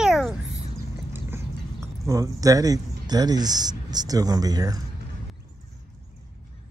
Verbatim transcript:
Well, Daddy, Daddy's still gonna be here.